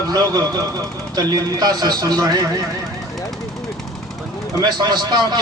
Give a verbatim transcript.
लोग तल्लीनता से सुन रहे हैं, मैं समझता हूँ